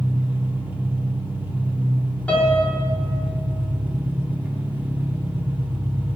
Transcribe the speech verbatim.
(no speech)